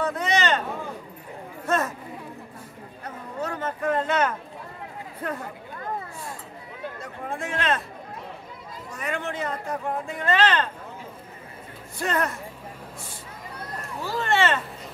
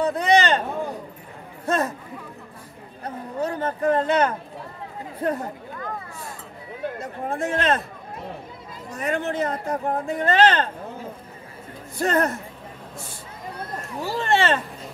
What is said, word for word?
ஊர் மக்கள் எல்லாம் இந்த குழந்தைங்கள வைரமணி ஆத்தா குழந்தைங்கள ஊர